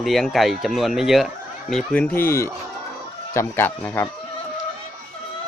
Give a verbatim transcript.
เลี้ยงไก่จำนวนไม่เยอะมีพื้นที่จำกัดนะครับ